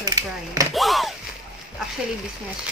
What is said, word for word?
Her Prime. Actually, business